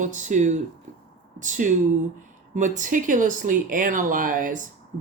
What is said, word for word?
to to meticulously analyze